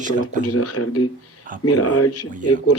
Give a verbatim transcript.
شغل قدرة خير دي ميراج